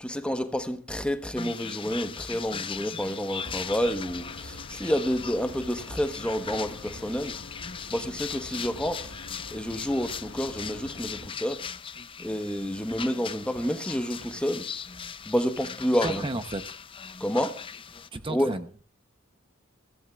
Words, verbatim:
Tu sais, quand je passe une très très mauvaise journée, une très longue journée par exemple au travail, ou s'il y a des- des- un peu de stress genre dans ma vie personnelle, bah je sais que si je rentre et je joue au snooker, je mets juste mes écouteurs et je me mets dans une table, même si je joue tout seul, bah je pense plus Tu à rien. t'entraînes en fait. Comment? Tu Ouais, t'entraînes.